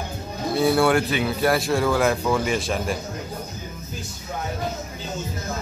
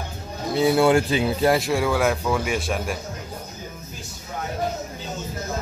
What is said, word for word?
Me know the thing, we can't show the whole life foundation there.